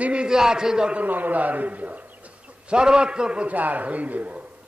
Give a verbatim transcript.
পৃথিবীতে আছে যত নরনারীর, সর্বত্র প্রচার হইবে।